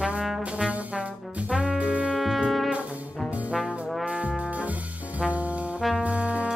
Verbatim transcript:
(no speech)